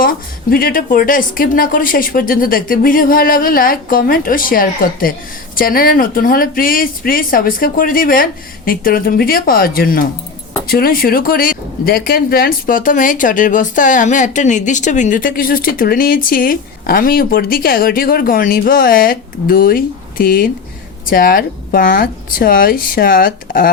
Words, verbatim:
ভিডিওটা পুরোটা স্কিপ না করে শেষ পর্যন্ত দেখতে, ভিডিও ভালো লাগলে লাইক কমেন্ট ও শেয়ার করতে, চ্যানেলে নতুন হলে প্লিজ প্লিজ সাবস্ক্রাইব করে দিবেন নিত্য নতুন ভিডিও পাওয়ার জন্য। চলুন শুরু করি। দেখেন ফ্রেন্ডস, প্রথমে চটের বস্তায় আমি একটা নির্দিষ্ট বিন্দুতে কিছু সুষ্টি তুলে নিয়েছি। আমি উপর দিকে এগারোটি করে গড় নিব। এক দুই তিন চার পাঁচ ছয় সাত আট